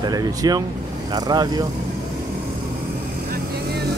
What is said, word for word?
televisión, la radio.